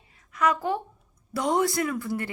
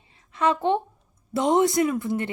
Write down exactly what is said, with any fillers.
하고 넣으시는 분들이